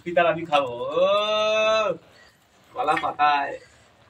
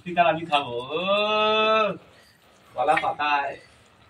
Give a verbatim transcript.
পিতার আমি খাবো, বলা পাতায়।